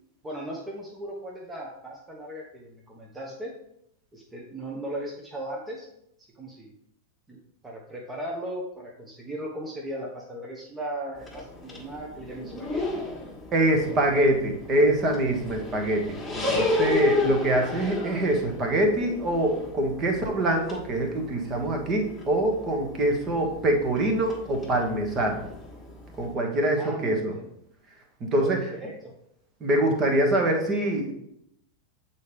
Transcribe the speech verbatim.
Bueno, no estoy muy seguro cuál es la pasta larga que me comentaste. Este, no, no la había escuchado antes, así como si para prepararlo, para conseguirlo, ¿cómo sería la pasta larga? ¿Es la pasta normal que le llaman espagueti? Espagueti, esa misma espagueti. Entonces, lo que hace es eso, espagueti o con queso blanco, que es el que utilizamos aquí, o con queso pecorino o parmesano, con cualquiera de esos Ah, quesos. Entonces, perfecto. me gustaría saber si